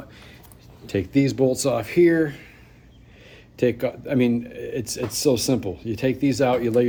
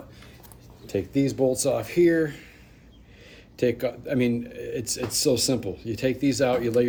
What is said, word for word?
Take these bolts off here. Take, I mean, it's it's so simple. You take these out, you lay